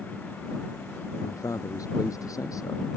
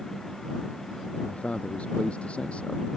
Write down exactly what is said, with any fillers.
My father was pleased to say so.